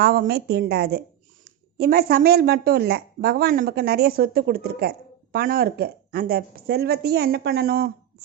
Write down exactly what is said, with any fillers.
பாவமே தீண்டாது. இது மாதிரி சமையல் மட்டும் இல்லை, பகவான் நமக்கு நிறைய சொத்து கொடுத்துருக்கார், பணம் இருக்குது. அந்த செல்வத்தையும் என்ன பண்ணணும்,